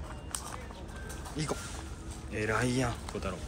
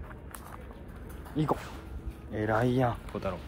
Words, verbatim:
行こう。偉いやん、小太郎。